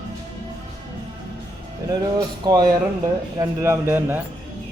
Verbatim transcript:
പിന്നെ ഒരു സ്ക്വയർ ഉണ്ട് രണ്ട് ഗ്രാമിൻ്റെ തന്നെ.